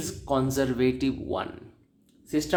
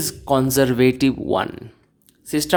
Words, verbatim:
conservative one. Sister